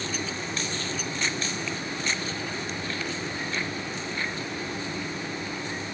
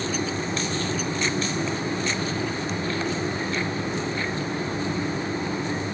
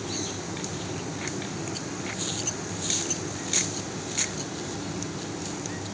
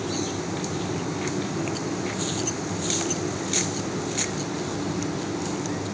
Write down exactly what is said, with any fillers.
(no speech)